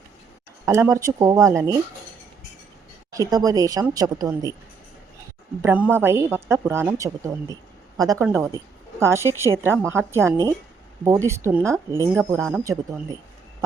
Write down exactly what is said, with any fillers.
అలమర్చుకోవాలని హితోపదేశం చెబుతోంది. బ్రహ్మవైవర్త పురాణం చెబుతోంది. పదకొండవది కాశీక్షేత్ర మహత్యాన్ని బోధిస్తున్న లింగ పురాణం చెబుతోంది.